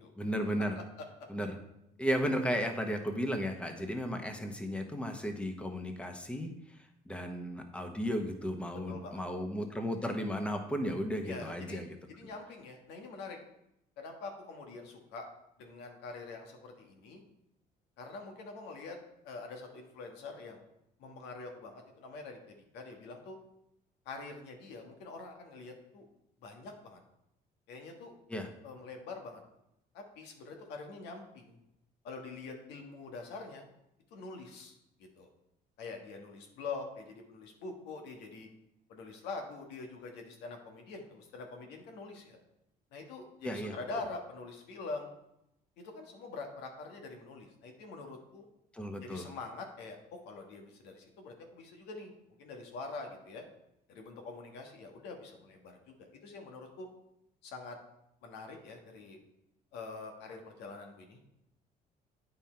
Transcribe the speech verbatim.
Bener bener, bener. Iya bener kayak yang tadi aku bilang ya, Kak. Jadi memang esensinya itu masih di komunikasi dan audio gitu, mau Betul banget. mau muter-muter di mana pun ya udah gitu Iya, aja jadi gitu jadi kan. nyamping ya. Nah ini menarik, kenapa aku kemudian suka dengan karir yang seperti ini, karena mungkin aku ngelihat, eee, ada satu influencer yang mempengaruhi aku banget, itu namanya Raditya Dika, dia bilang tuh, karirnya dia mungkin orang akan ngelihat tuh banyak banget, kayaknya tuh, Iya. eee, melebar banget, tapi sebenarnya tuh karirnya nyamping. Kalau dilihat ilmu dasarnya, itu nulis, gitu. Kayak dia nulis blog, dia jadi penulis buku, dia jadi penulis lagu, dia juga jadi stand up comedian, stand up comedian kan nulis ya. Nah itu Iya jadi iya, betul. sutradara, penulis film, itu kan semua berak berakarnya dari menulis. Nah itu yang menurutku Betul jadi betul. semangat kayak, "Oh kalau dia bisa dari situ berarti aku bisa juga nih." Mungkin dari suara gitu ya, dari bentuk komunikasi, ya udah bisa melebar juga. Itu sih yang menurutku sangat menarik ya dari, eee, karir perjalananku ini.